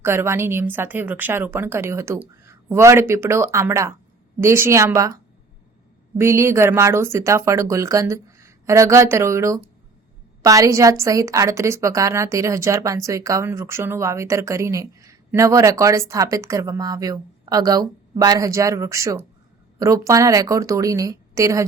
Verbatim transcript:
કરવાની નેમ સાથે વૃક્ષારોપણ કર્યું હતું. વડ, પીપળો, આમળા, દેશી આંબા, બીલી, ગરમાળો, સીતાફળ, ગુલકંદ, રગત, રોયડો, પારિજાત સહિત આડત્રીસ પ્રકારના તેર હજાર પાંચસો એકાવન વૃક્ષોનું વાવેતર કરીને નવો રેકોર્ડ સ્થાપિત કરવામાં આવ્યો. અગાઉ બાર હજાર વૃક્ષો રોપવાના રેકોર્ડ તોડીને તેર